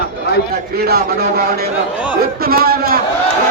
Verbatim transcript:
ಕ್ರೀಡಾ ಮನೋಭಾವನೆಯನ್ನು ಉತ್ತಮವಾದ